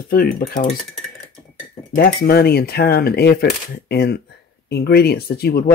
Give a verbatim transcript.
food, because that's money and time and effort and ingredients that you would waste.